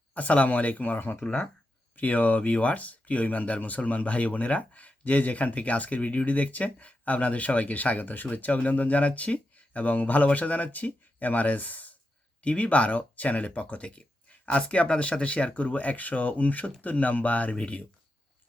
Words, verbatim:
আসসালামু আলাইকুম রহমতুল্লাহ। প্রিয় ভিউয়ার্স, প্রিয় ইমানদার মুসলমান ভাই বোনেরা, যে যেখান থেকে আজকের ভিডিওটি দেখছেন আপনাদের সবাইকে স্বাগত, শুভেচ্ছা, অভিনন্দন জানাচ্ছি এবং ভালোবাসা জানাচ্ছি এমআরএস টিভি বারো চ্যানেলের পক্ষ থেকে। আজকে আপনাদের সাথে শেয়ার করব একশো উনসত্তর নাম্বার ভিডিও।